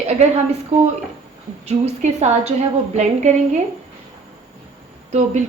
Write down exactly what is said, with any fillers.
अगर हम इसको जूस के साथ जो है वो ब्लेंड करेंगे तो बिल्कुल